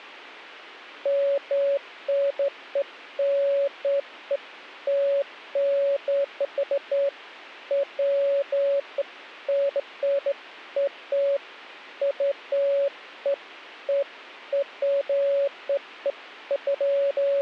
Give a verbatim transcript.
(no speech)